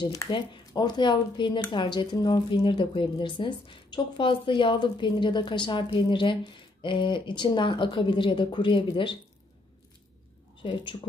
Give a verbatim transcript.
Öncelikle orta yağlı bir peynir tercih ettim. Norm peyniri de koyabilirsiniz. Çok fazla yağlı bir peynir ya da kaşar peyniri e, içinden akabilir ya da kuruyabilir. Şöyle çukur